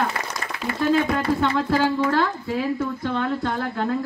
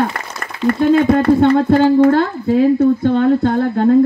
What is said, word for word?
ఇట్లనే ప్రతి సంవత్సరం కూడా జయంతి ఉత్సవాలు చాలా ఘనంగా